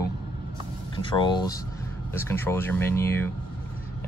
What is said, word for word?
controls. This controls your menu.